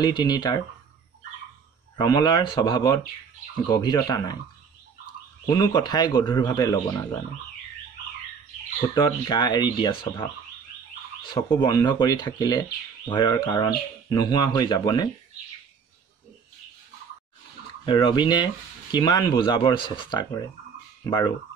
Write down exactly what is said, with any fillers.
তিনিটাৰ ৰমলাৰ স্বভাৱত গভীৰতা নাই, কোনো কথাই গধুৰভাৱে ল'ব নাজানে, ভূতত গা এৰি দিয়া স্বভাৱ। চকু বন্ধ কৰি থাকিলে ভয়ৰ কাৰণ নোহোৱা হৈ যাবনে? ৰবিনে কিমান বুজাবৰ চেষ্টা কৰে বাৰু।